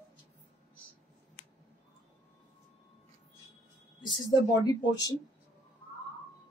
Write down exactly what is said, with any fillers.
This is the body portion.